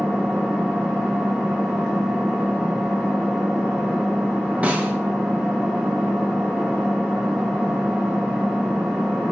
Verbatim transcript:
(no speech)